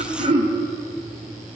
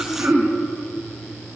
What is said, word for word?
(no speech)